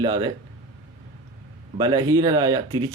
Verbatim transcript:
ഇല്ലാതെ ബലഹീനരായ തിരിച്ചു